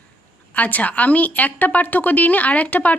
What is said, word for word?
আচ্ছা, আমি একটা পার্থক্য দিইনি, আর একটা